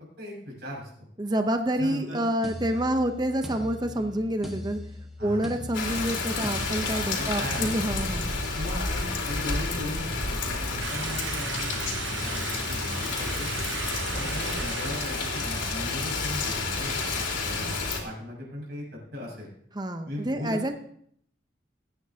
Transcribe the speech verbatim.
फक्त एक विचार असतो. जबाबदारी जर अ, जर तेव्हा होते जर समोरचा समजून घेत असेल तर. हां. ओनरच समजून घेत नाही तर आपण काय डोकं आपटून हां, हां. मग आपण एक दोन्ही मिळून आपण अ, स्वतःच्या नजरेवरती मांडण्याचा प्रयत्न करतो. त्याच्या पाठीमागे पण काही तथ्य असेल. हां, मी म्हणजे ॲज अ